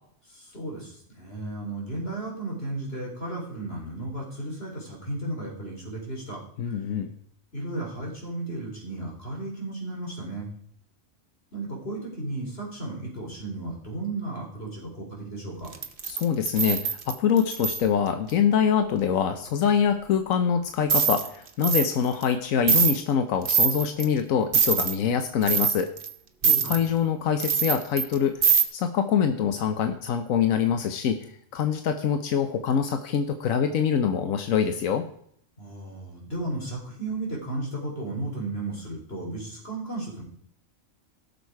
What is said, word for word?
そうですね。あの、現代アートの展示でカラフルな布が吊るされた作品というのがやっぱり印象的でした。うんうん。色や配置を見ているうちに明るい気持ちになりましたね。何かこういう時に作者の意図を知るにはどんなアプローチが効果的でしょうか？そうですね。アプローチとしては、現代アートでは素材や空間の使い方、なぜその配置や色にしたのかを想像してみると意図が見えやすくなります。会場の解説やタイトル、作家コメントも参加参考になりますし、感じた気持ちを他の作品と比べてみるのも面白いですよ。ああ、ではあの作品を見て感じたことをノートにメモすると美術館鑑賞